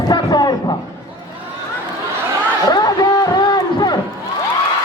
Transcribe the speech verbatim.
संस्था राजा राम सर